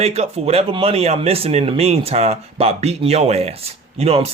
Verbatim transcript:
make up for whatever money I'm missing in the meantime by beating your ass. You know what I'm saying?